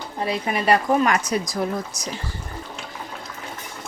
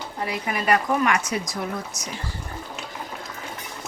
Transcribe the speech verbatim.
আর এখানে দেখো মাছের ঝোল হচ্ছে।